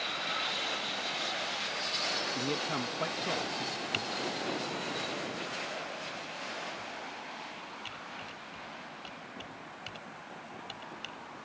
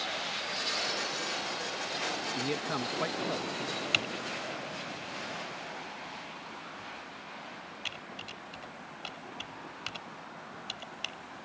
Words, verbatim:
We have come quite close.